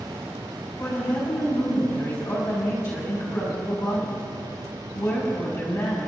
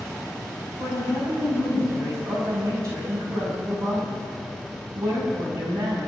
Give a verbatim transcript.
For the heavenly luminaries are by nature incorruptible bodies, wherefore their manner